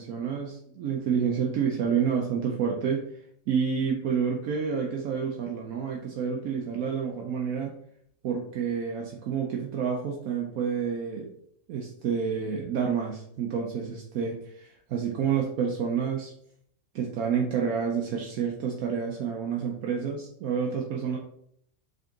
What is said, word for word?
Mencionas, la inteligencia artificial viene bastante fuerte y pues yo creo que hay que saber usarla, ¿no? Hay que saber utilizarla de la mejor manera porque así como quita trabajos también puede este, dar más. Entonces, este, así como las personas que están encargadas de hacer ciertas tareas en algunas empresas, hay otras personas